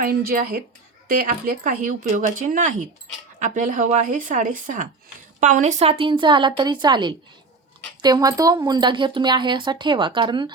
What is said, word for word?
Point जे आहेत ते आपले काही उपयोगाचे नाहीत. आपल्याला हवा आहे साडेसहा. पावणे सात इंच आला तरी चालेल, तेव्हा तो मुंडा घेर तुम्ही आहे असा ठेवा, कारण